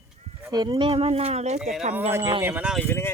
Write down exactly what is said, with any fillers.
เห็นแม่มะนาวเลยจะทำยังไงแม่มะนาวอยู่เป็นยังไง